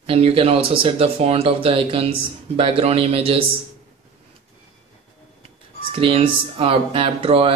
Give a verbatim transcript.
And you can also set the font of the icons, background images, screens, app drawer.